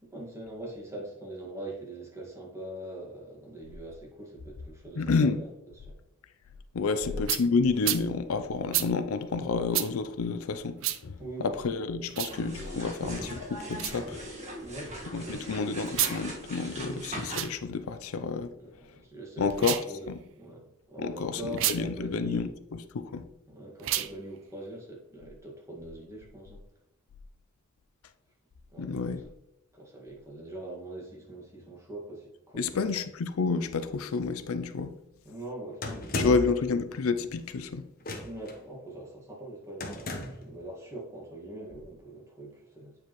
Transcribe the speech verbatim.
Donc c'est en vrai, c'est ça, c'est dans des endroits avec des escales sympas, euh, dans des lieux assez cool, ça peut être quelque chose de sympa à faire, bien sûr. Ouais, ça peut être une bonne idée, mais on, à voir, on, en- on demandera aux autres de toute façon. Oui, Après, euh, je pense que du coup, on va faire un petit groupe WhatsApp. On met tout le monde dedans, comme ça, tout le monde, euh, si ça les chauffe de partir euh, je sais en que c'est Corse. pour. Ouais. En En Corse, en Corse, Italie, en euh, Albanie, on propose tout, quoi. ouais, quand c'est venu au croisière, c'est dans les top trois de nos idées, je pense, hein. Ouais, quand Ouais. ça, quand ça avait croisé, déjà, à demander s'ils sont, s'ils sont chauds, après, si tu connais. Espagne, je suis plus trop, je suis pas trop chaud, moi, Espagne, tu vois. Non, bah, J'aurais vu un truc un peu plus atypique que ça. ouais, après, ça, ça sympa, l'Espagne, hein. C'est une valeur sûre, quoi, entre guillemets, mais on peut trouver plus.